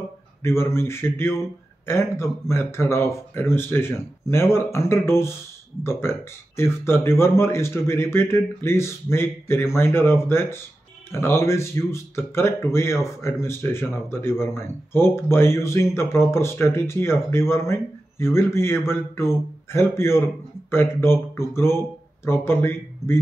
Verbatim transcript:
deworming schedule, and the method of administration. Never underdose the pet. If the dewormer is to be repeated, please make a reminder of that and always use the correct way of administration of the deworming. Hope by using the proper strategy of deworming, you will be able to help your pet dog to grow properly, be